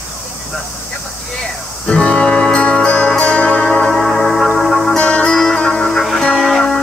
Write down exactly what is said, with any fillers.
(no speech)